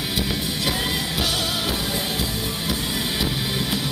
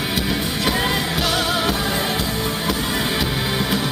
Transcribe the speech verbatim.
(no speech)